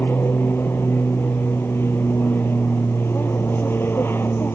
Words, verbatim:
(no speech)